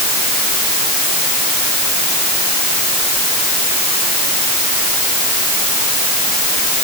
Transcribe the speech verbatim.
(no speech)